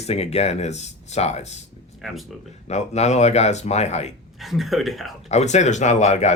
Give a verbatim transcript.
thing again is size. Absolutely. Not, not a lot of guys my height. No doubt. I would say there's not a lot of guys